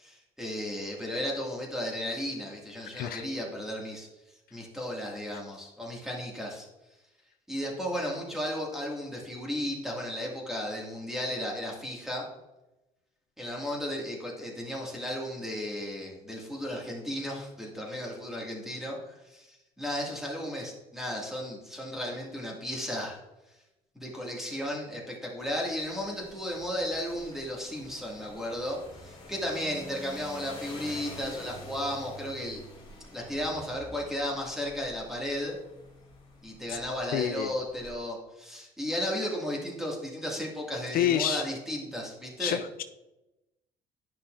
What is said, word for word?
Eh, pero era todo un momento de adrenalina, ¿viste? Yo, yo no quería perder mis, mis tolas, digamos, o mis canicas. Y después, bueno, mucho álbum, álbum de figuritas, bueno, en la época del mundial era, era fija. En algún momento te- eh, co- eh, teníamos el álbum de, del fútbol argentino, del torneo del fútbol argentino. Nada, esos álbumes, nada, son, son realmente una pieza de colección espectacular. Y en un momento estuvo de moda el álbum de los Simpsons, me acuerdo, que también intercambiábamos las figuritas o las jugábamos, creo que el- las tirábamos a ver cuál quedaba más cerca de la pared y te ganaba la del Sí, otro. Y han habido como distintos, distintas épocas de, de sí, modas distintas, yo, ¿viste?